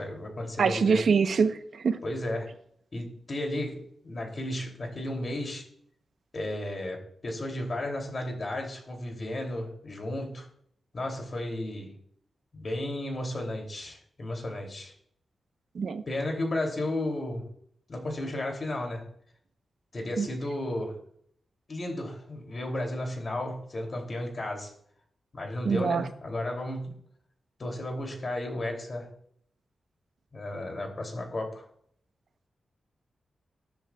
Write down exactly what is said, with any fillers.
Vai, vai parecer Acho difícil. Pois é. E ter ali, naqueles, naquele um mês, é, pessoas de várias nacionalidades convivendo junto. Nossa, foi bem emocionante. Emocionante. É. Pena que o Brasil não conseguiu chegar na final, né? Teria sido lindo ver o Brasil na final, sendo campeão em casa. Mas não deu, Nossa. né? Agora vamos torcer para buscar aí o Hexa na, na próxima Copa.